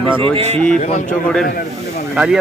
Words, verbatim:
আমরা রয়েছি পঞ্চগড়ের